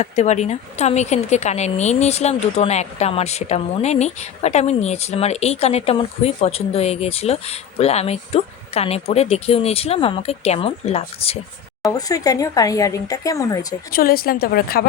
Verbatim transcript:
থাকতে পারি না। তো আমি এখান থেকে কানের নিয়ে নিয়েছিলাম, দুটো না একটা আমার সেটা মনে নেই, বাট আমি নিয়েছিলাম। আর এই কানেরটা আমার খুবই পছন্দ হয়ে গিয়েছিলো বলে আমি একটু কানে পরে দেখেও নিয়েছিলাম আমাকে কেমন লাগছে। অবশ্যই জানিও কানের ইয়াররিংটা কেমন হয়েছে। চলে এসলাম তারপরে খাবার